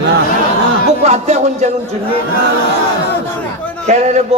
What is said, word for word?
Buku hati aku jangan junni. Kere